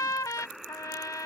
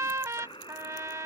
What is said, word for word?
(no speech)